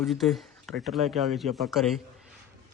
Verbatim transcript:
ਜੀ ਤੇ ਟਰੈਕਟਰ ਲੈ ਕੇ ਆ ਗਏ ਸੀ ਆਪਾਂ ਘਰੇ